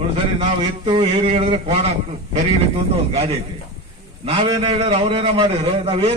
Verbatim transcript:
ಒಂದ್ಸರಿ ನಾವು ಎತ್ತು ಏರಿ ಹೇಳಿದ್ರೆ ಕೋಣ ಸರಿ ಇಳಿತು ಅಂತ ಒಂದು ಗಾದೆ ಐತಿ. ನಾವೇನ ಹೇಳಿದ್ರೆ ಅವ್ರೇನೋ ಮಾಡಿದ್ರೆ ನಾವೇನು